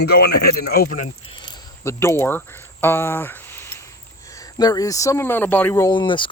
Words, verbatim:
I'm going ahead and opening the door. Uh, there is some amount of body roll in this